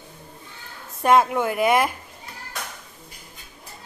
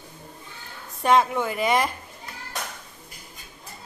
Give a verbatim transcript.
sạc rồi đấy